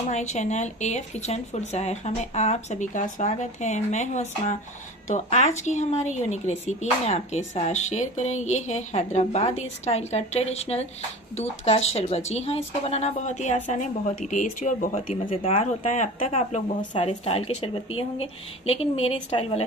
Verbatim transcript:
हमारे channel AF kitchen food ज़ायक़ा में आप सभी का स्वागत है। मैं हूं अस्मा। तो आज की हमारी यूनिक रेसिपी मैं आपके साथ शेयर करें, ये है हैदराबादी स्टाइल का ट्रेडिशनल दूध का शरबत। जी हाँ, इसको बनाना बहुत ही आसान है, बहुत ही टेस्टी और बहुत ही मज़ेदार होता है। अब तक आप लोग बहुत सारे स्टाइल के शरबत पिए होंगे, लेकिन मेरे स्टाइल वाला